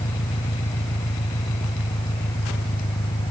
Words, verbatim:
(no speech)